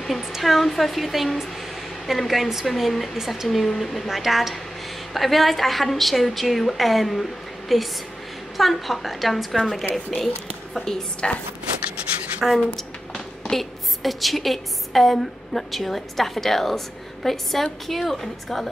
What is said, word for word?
into town for a few things. Then I'm going swimming this afternoon with my dad. But I realised I hadn't showed you um, this plant pot that Dan's grandma gave me for Easter. And it's a tu it's um not tulips, daffodils, but it's so cute, and it's got a